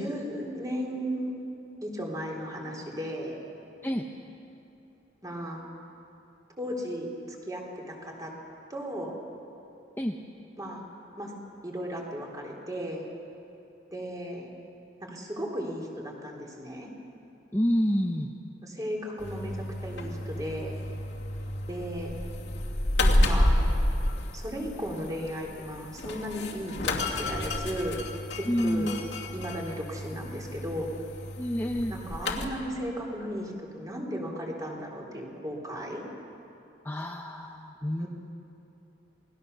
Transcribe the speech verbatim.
じゅうねん以上前の話で、ええ。まあ、当時付き合ってた方と、ええ。まあ、まあ、いろいろあって別れて、で、なんかすごくいい人だったんですね。うーん。性格もめちゃくちゃいい人で、で、なんか、それ以降の恋愛ってまあそんなにいい人になってられず、結うー局、ん。いまだに独身なんですけど、ええええ。なんかあんなに性格のいい人となんで別れたんだろうっていう後悔。ああ、うん。